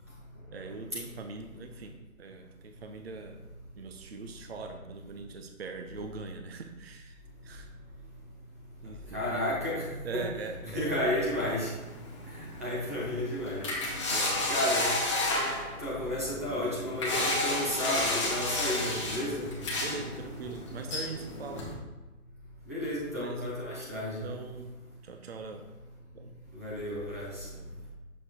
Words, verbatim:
É, eu tenho família, enfim, é, tenho família, meus tios choram quando o Corinthians perde ou ganha, né? Caraca! É, é. Aí é demais. Aí pra mim é demais. Cara, então a conversa tá ótima, mas eu tô cansado, eu tô saindo, beleza? Tranquilo. Mais tarde a gente fala. Beleza, então, até mais tarde. Então, tchau, tchau. Valeu, um abraço.